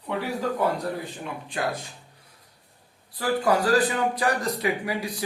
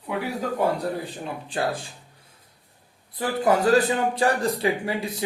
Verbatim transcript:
What is the conservation of charge? So conservation of charge, the statement is